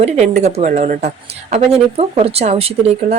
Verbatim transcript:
ഒരു രണ്ട് കപ്പ് വെള്ളമാണ് കേട്ടോ. അപ്പം ഞാനിപ്പോൾ കുറച്ച് ആവശ്യത്തിലേക്കുള്ള